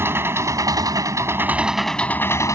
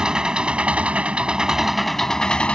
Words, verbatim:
(no speech)